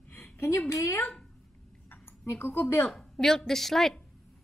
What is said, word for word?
Can you build? Nih Kuku build. Build the slide.